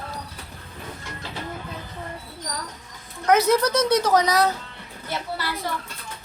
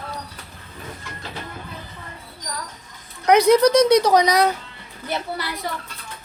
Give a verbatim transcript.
Carcy, ba't nandito ka na? Hindi pumasok.